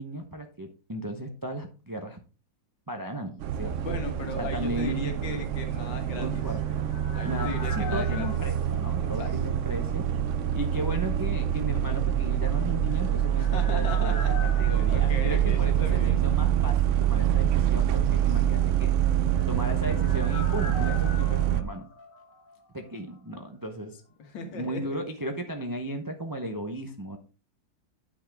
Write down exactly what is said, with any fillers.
niños para que entonces todas las guerras pararan, ¿sí? Bueno, pero o sea, ahí también, yo te diría que, que nada es gratis. Ahí nada, yo te diría que nada es gratis. Precio, ¿no? Exacto. Y qué bueno que, que mi hermano pequeño ya no es un niño, entonces me está dando la categoría. Okay, que por eso se siento más fácil tomar esa decisión, porque imagínate que tomar esa decisión y ¡pum! Mi hermano pequeño, ¿no? Entonces, muy duro. Y creo que también ahí entra como el egoísmo.